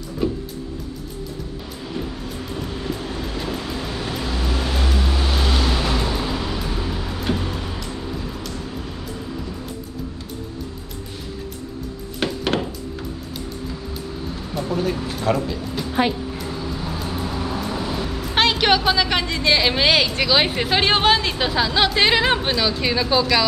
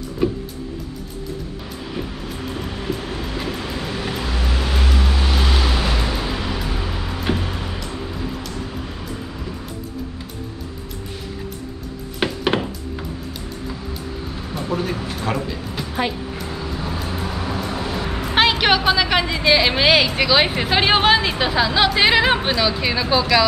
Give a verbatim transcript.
まあこれで軽く。はい。はい、今日はこんな感じで エムエーいちごエス ソリオバンディットさんのテールランプの給の交換を